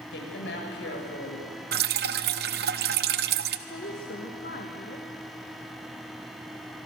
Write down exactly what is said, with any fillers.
Take them out carefully.